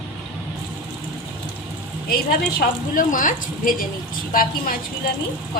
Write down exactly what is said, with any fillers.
এইভাবে সবগুলো মাছ ভেজে নিচ্ছি। বাকি মাছগুলো আমি